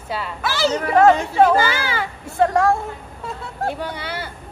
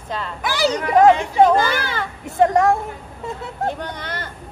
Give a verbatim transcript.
Isa. Ay, grabe ka. Isa lang. Lima nga.